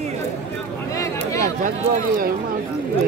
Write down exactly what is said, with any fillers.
જગો ગયો એમાં